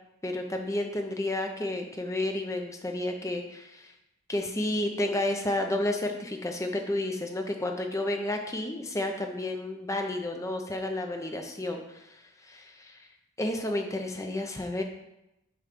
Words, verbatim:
pero también tendría que, que ver y me gustaría que, que sí tenga esa doble certificación que tú dices, ¿no? Que cuando yo venga aquí sea también válido, ¿no? Se haga la validación. Eso me interesaría saber.